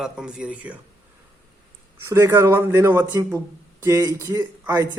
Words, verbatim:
atmamız gerekiyor. Şuraya kadar olan Lenovo ThinkBook G iki I T